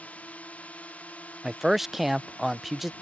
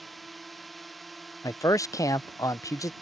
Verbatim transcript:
My first camp on Puget